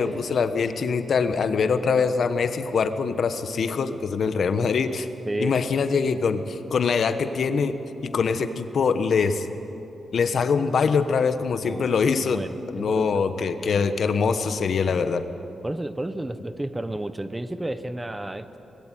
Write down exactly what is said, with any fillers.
Me puse la piel chinita al, al ver otra vez a Messi jugar contra sus hijos, que son el Real Madrid. Sí. Imagínate que con, con la edad que tiene y con ese equipo les, les haga un baile otra vez como siempre lo hizo. Bueno, no, qué, qué, qué hermoso sería, la verdad. Por eso, por eso lo, lo estoy esperando mucho. Al principio decían, ah,